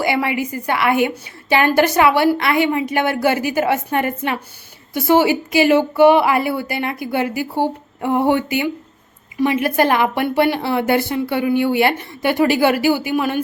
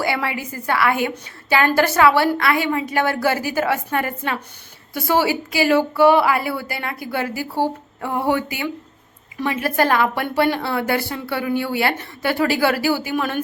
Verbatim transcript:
M I D सीचा आहे. त्यानंतर श्रावण आहे म्हटल्यावर गर्दी तर असणारच ना. सो इतके लोक आले होते ना की गर्दी खूप होती. म्हटलं चला आपण पण दर्शन करून येऊयात. तर थोडी गर्दी होती म्हणून